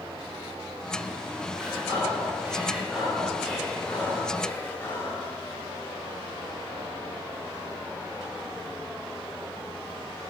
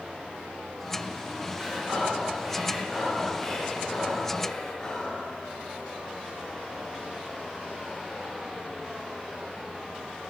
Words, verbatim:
(no speech)